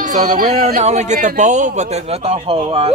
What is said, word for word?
So the winner not only get the bowl, but the, the whole uh,